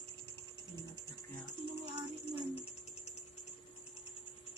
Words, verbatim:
Sino may-ari man?